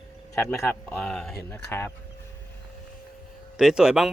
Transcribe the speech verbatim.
ชัดไหมครับอ่าเห็นนะครับสวยๆบ้าง